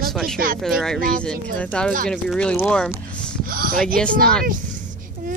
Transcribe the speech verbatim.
sweatshirt for the right reason because I thought it was going to be really warm, but I guess not.